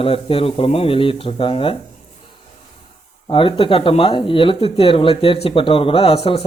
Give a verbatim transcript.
தேர்வுக்குழுமம் வெளியிட்டிருக்காங்க. அடுத்த கட்டமாக எழுத்து தேர்வில் தேர்ச்சி பெற்றவர்களோட அசல்